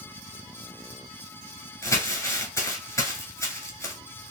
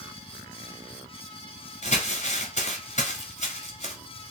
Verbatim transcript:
(no speech)